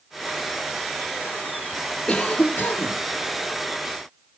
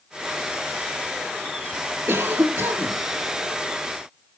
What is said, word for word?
(no speech)